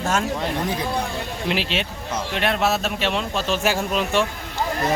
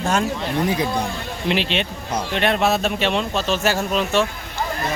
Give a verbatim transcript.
ধান মিনিকেট ধান মিনিকেট তো এটার বাজার দাম কেমন কত হচ্ছে এখন পর্যন্ত